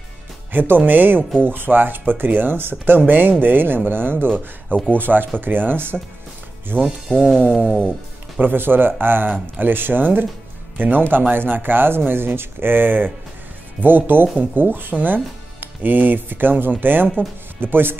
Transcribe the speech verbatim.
Retomei o curso Arte para Criança, também dei, lembrando, o curso Arte para Criança, junto com a professora Alexandre, que não está mais na casa, mas a gente é, voltou com o curso, né? E ficamos um tempo. Depois